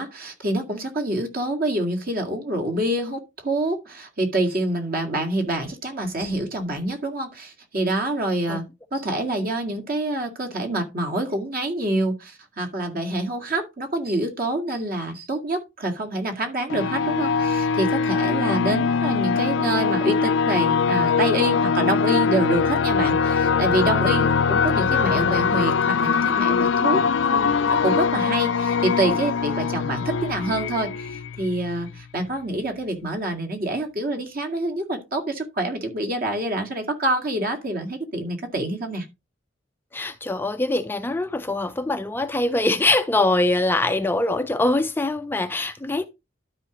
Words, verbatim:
thì nó cũng sẽ có nhiều yếu tố, ví dụ như khi là uống rượu bia, hút thuốc, thì tùy thì mình bạn bạn thì bạn chắc chắn bạn sẽ hiểu chồng bạn nhất, đúng hông? Thì đó, rồi, ờ, có thể là do những cái, ơ, cơ thể mệt mỏi cũng ngáy nhiều, hoặc là về hệ hô hấp, nó có nhiều yếu tố nên là tốt nhất là không thể nào phán đoán được hết, đúng hông? Thì có thể là đến, ơ, những cái nơi mà uy tín về, à, Tây y hoặc là Đông y đều được hết nha bạn. Tại vì Đông y cũng có những cái mẹo về huyệt hoặc là những cái mẹo về thuốc, nó cũng rất là hay, thì tùy cái việc là chồng bạn thích cái nào hơn thôi. Thì, ờ, bạn có nghĩ là cái việc mở lời này nó dễ hông? Kiểu là, đi khám thấy thứ nhất là tốt cho sức khỏe và chuẩn bị giai đoạn giai đoạn sau này có con hay gì đó, thì bạn thấy cái tiện này có tiện hay không nè? Trời ơi, cái việc này nó rất là phù hợp với mình luôn á, thay vì ngồi lại đổ lỗi "Trời ơi, sao mà ngáy